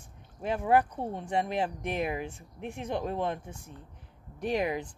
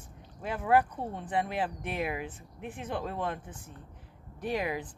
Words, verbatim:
We have raccoons and we have deers. This is what we want to see. Deers.